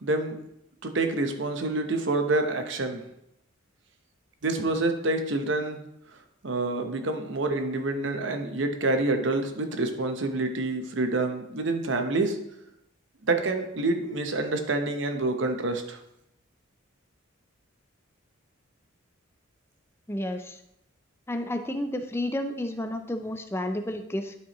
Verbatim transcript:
them to take responsibility for their action. This process takes children uh, become more independent and yet carry adults with responsibility, freedom within families that can lead misunderstanding and broken trust. Yes. And I think the freedom is one of the most valuable gifts